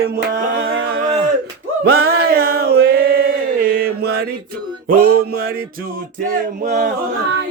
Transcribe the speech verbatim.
Waya we mwari tu, oh mwari tutemwa.